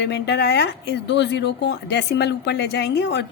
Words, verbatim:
reminder आया, इस दो जीरो को डेसिमल ऊपर ले जाएंगे और